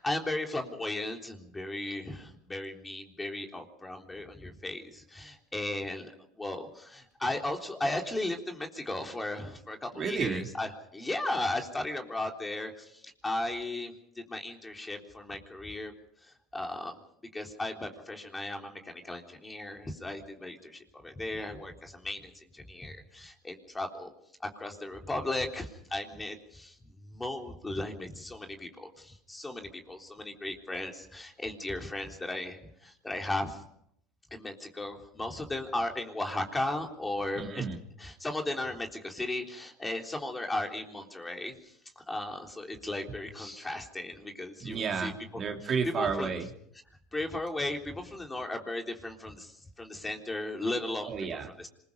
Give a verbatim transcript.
I am very flamboyant and very, very mean, very upfront, very on your face. And well, I also I actually lived in Mexico for for a couple of years. Really? I Yeah, I studied abroad there. I did my internship for my career um, because I, by profession, I am a mechanical engineer. So I did my internship over there. I work as a maintenance engineer and travel across the republic. I met mo I met so many people, so many people, so many great friends and dear friends that I that I have in Mexico. Most of them are in Oaxaca, or it, Mm. some of them are in Mexico City, and some other are in Monterrey. Uh, so it's like very contrasting because you will see Yeah, people they're pretty people far from away. pretty far away. People from the north are very different from the s- from the center, let alone Oh people yeah. from the